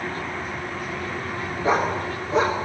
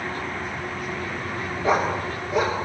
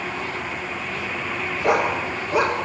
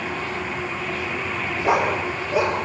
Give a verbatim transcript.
(no speech)